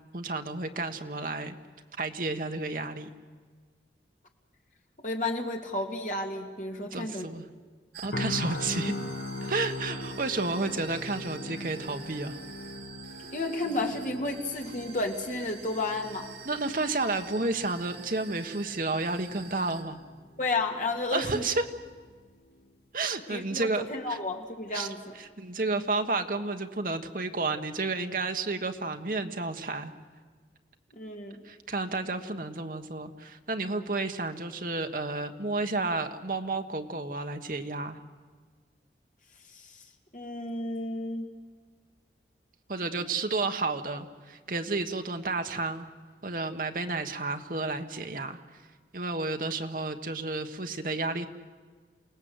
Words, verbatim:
通常都会干什么来排解一下这个压力？我一般就会逃避压力，比如说看手机。走死我了！然后看手机，为什么会觉得看手机可以逃避啊？因为看短视频会刺激你短期内的多巴胺嘛。那那放下来不会想着今天没复习了，压力更大了吗？会啊，然后就恶性循环。比如说昨你这个天的我就是这样子。你这个方法根本就不能推广，你这个应该是一个反面教材。嗯，看大家不能这么做。那你会不会想就是呃摸一下猫猫狗狗啊来解压，嗯，或者就吃顿好的，给自己做顿大餐，或者买杯奶茶喝来解压？因为我有的时候就是复习的压力